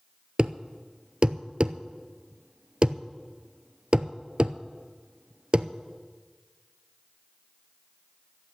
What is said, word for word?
(no speech)